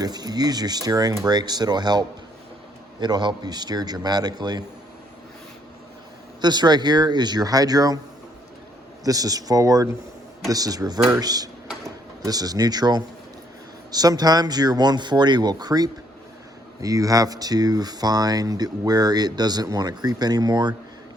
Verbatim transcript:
If you use your steering brakes, it'll help. It'll help you steer dramatically. This right here is your hydro. This is forward. This is reverse. This is neutral. Sometimes your one forty will creep. You have to find where it doesn't want to creep anymore.